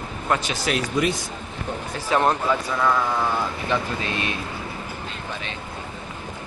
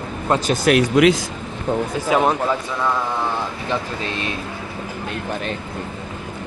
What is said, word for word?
Qua c'è Sainsbury's e siamo anche con la zona più che altro dei, dei baretti.